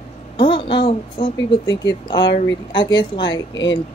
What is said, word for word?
I don't know. Some people think it's already, I guess, like in